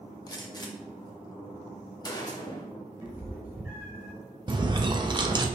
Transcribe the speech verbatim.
(no speech)